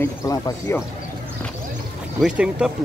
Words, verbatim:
Tem que plantar aqui, ó. Hoje tem muita planta.